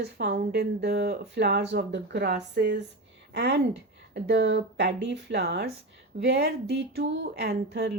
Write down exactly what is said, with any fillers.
is found in the flowers of the grasses and the paddy flowers, where the two anther